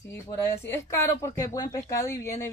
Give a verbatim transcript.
Sí, por ahí así. Es caro porque es buen pescado y viene